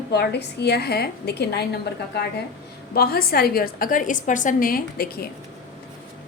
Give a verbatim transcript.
Politics किया है। देखिए नाइन नंबर का कार्ड है। बहुत सारे व्यूअर्स, अगर इस पर्सन ने देखिए